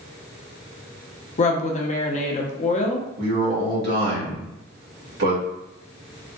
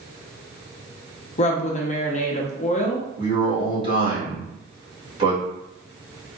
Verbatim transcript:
Rub with a marinade of oil. We are all dying, but